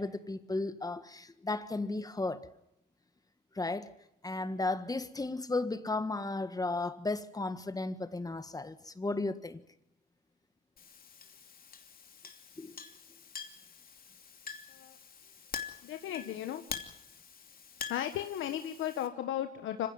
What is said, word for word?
with the people uh, that can be hurt, right? And uh, these things will become our uh, best confident within ourselves. What do you think? Definitely, you know. I think many people talk about uh, talk